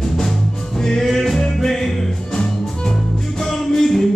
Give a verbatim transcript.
Hey, baby, you gonna meet me